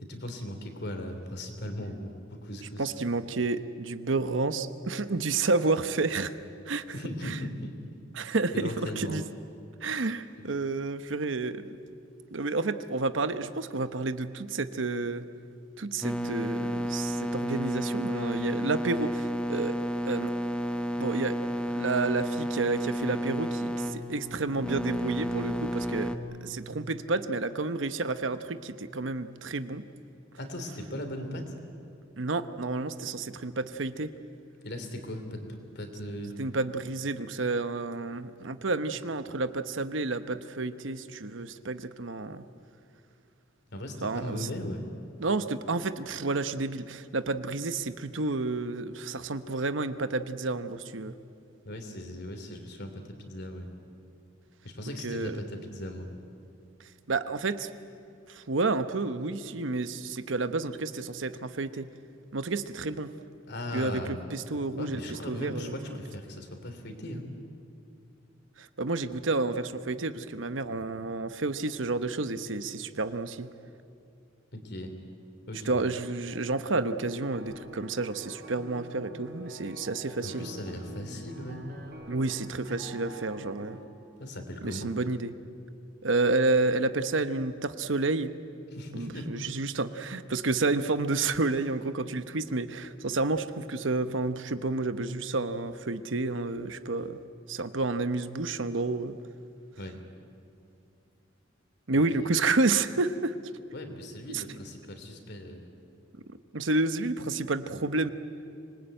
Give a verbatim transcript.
Et tu penses qu'il manquait quoi là, principalement au Je pense couscous? qu'il manquait du beurre rance, du savoir-faire. Et Il manquait du... l'entraînement. Euh, purée. Non, mais en fait, on va parler. Je pense qu'on va parler de toute cette, euh, toute cette, euh, cette organisation. Hein. Il y a l'apéro. Euh, euh, bon, il y a la, la fille qui a, qui a fait l'apéro qui, qui s'est extrêmement bien débrouillée pour le coup parce que s'est trompée de pâte, mais elle a quand même réussi à faire un truc qui était quand même très bon. Attends, c'était pas la bonne pâte? Non, normalement c'était censé être une pâte feuilletée. Et là, c'était quoi? Pâte, pâte, euh, C'était une pâte brisée, donc c'est un, un peu à mi-chemin entre la pâte sablée et la pâte feuilletée, si tu veux. C'était pas exactement. En vrai, c'était pas Enfin, c'est- mauvais, ouais. non, c'était. En fait, pff, voilà, je suis débile. La pâte brisée, c'est plutôt. Euh, ça ressemble vraiment à une pâte à pizza, en gros, si tu veux. Ouais, c'est, ouais, c'est, je me souviens, pâte à pizza, ouais. Et je pensais que Donc, c'était de la euh, pâte à pizza, moi. bah, en fait, pff, ouais, un peu, oui, si, mais c'est qu'à la base, en tout cas, c'était censé être un feuilleté. Mais en tout cas, c'était très bon. Le- Avec le Ah! pesto Ouais, rouge et mais le je crois, pesto vert. je crois que je préfère que ça soit pas feuilleté, hein. Bah, moi, j'ai goûté en version feuilletée parce que ma mère en, en fait aussi ce genre de choses et c'est c'est super bon aussi. Ok. Je Ok, te- ok. je- J'en ferai à l'occasion euh, des trucs comme ça, genre c'est super bon à faire et tout. Et C'est c'est assez En plus, facile. ça avait l'air facile, ouais. Oui, c'est très facile à faire, genre, ouais. Ça s'appelle Mais c'est comment? une bonne idée. Euh, elle, elle appelle ça elle, une tarte soleil. Je suis juste un... Parce que ça a une forme de soleil en gros quand tu le twistes, mais sincèrement, je trouve que ça. Enfin, je sais pas, moi j'appelle juste ça un feuilleté. Hein, euh, je sais pas. C'est un peu un amuse-bouche en gros. Ouais. Mais oui, le couscous. Ouais, mais c'est lui le principal suspect. C'est c'est lui le principal problème.